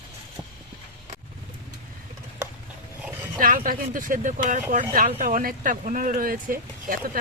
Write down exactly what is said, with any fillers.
ডালটা কিন্তু সেদ্ধ করার পর ডালটা অনেকটা ঘন রয়েছে, এতটা